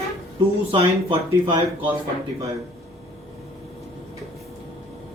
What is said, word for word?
To sine forty five cos forty five.